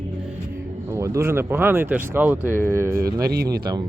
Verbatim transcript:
От, дуже непоганий, теж скаути на рівні там